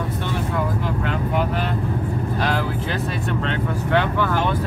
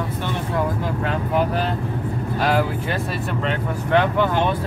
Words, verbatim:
I'm still in the car with my grandfather. Uh, we just ate some breakfast. Grandpa, how was the